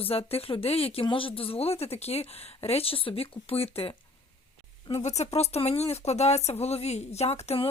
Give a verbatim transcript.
за тих людей, які можуть дозволити такі речі собі купити. Ну, бо це просто мені не вкладається в голові. Як ти